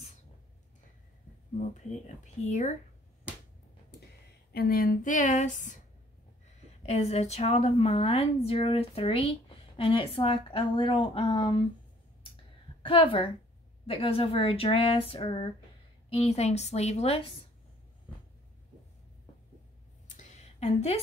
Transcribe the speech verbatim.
And we'll put it up here. And then this is a child of mine, zero to three. And it's like a little um, cover that goes over a dress or anything sleeveless. And this